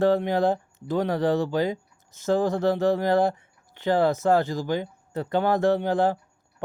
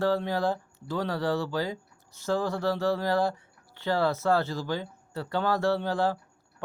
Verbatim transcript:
दर मिळाला दोन हजार रुपये, सर्वसाधारण दर मिळाला चार सहाशे रुपये, तर कमाल दर मिळाला